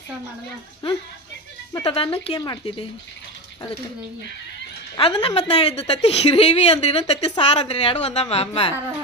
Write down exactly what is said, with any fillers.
ಹಾಂ ಮತ್ತು ಅದು ಅನ್ನಕ್ಕೆ ಏನು ಮಾಡ್ತಿದ್ದೆ ಅದಕ್ಕೆ ಅದನ್ನ ಮತ್ತೆ ನಾ ಹೇಳಿದ್ದು ತತ್ತಿ ಗ್ರೇವಿ ಅಂದ್ರೇನು ತತ್ತಿ ಸಾರು ಅಂದ್ರೆ ಎರಡು ಒಂದಮ್ಮ ಅಮ್ಮ